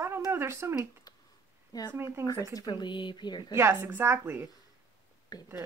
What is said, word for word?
I don't know. There's so many, yep. so many things that could be. Christopher Lee, Peter Cushing. Yes, exactly. Baby.